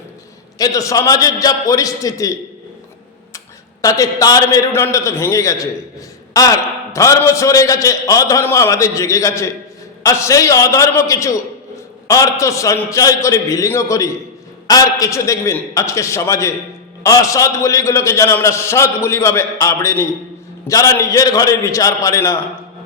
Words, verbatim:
কিন্তু সমাজের যা পরিস্থিতি, তাতে তার মেরুদণ্ড তো ভেঙে গেছে, আর ধর্ম সরে গেছে, অধর্ম আমাদের জেগে গেছে। আর সেই অধর্ম কিছু অর্থ সঞ্চয় করে বিলীন করি, আর কিছু দেখবেন আজকের সমাজে অসৎ বলিগুলোকে যেন আমরা সৎ বলিভাবে আবড়ে নিই। যারা নিজের ঘরের বিচার পারে না,